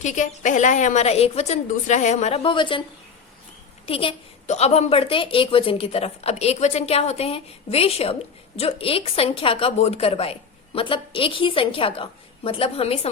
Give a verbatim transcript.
ठीक है, पहला है हमारा एक वचन, दूसरा है हमारा बहुवचन। ठीक है, तो अब हम बढ़ते हैं एक वचन की तरफ। अब एक वचन क्या होते हैं? वे शब्द जो एक संख्या का बोध करवाए, मतलब एक ही संख्या का, मतलब हमें